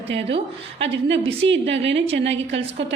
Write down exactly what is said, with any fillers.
ಅದು ಅದರಿಂದ ಬಿಸಿ ಇದ್ದಾಗಲೇ ಚೆನ್ನಾಗಿ ಕಲಿಸ್ಕೊತಾ